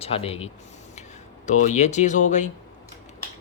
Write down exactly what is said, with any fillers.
अच्छा देगी। तो ये चीज़ हो गई।